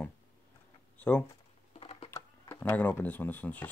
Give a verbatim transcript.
So, we're not going to open this one. This one's just